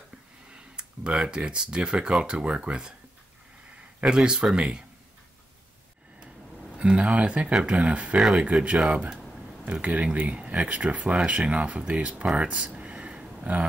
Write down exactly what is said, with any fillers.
but it's difficult to work with, at least for me. Now I think I've done a fairly good job of getting the extra flashing off of these parts. Uh,